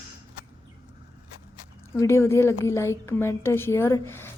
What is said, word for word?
video ਵਧੀਆ ਲੱਗੀ like comment share